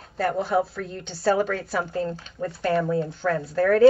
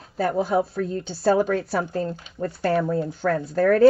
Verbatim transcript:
that will help for you to celebrate something with family and friends. There it is.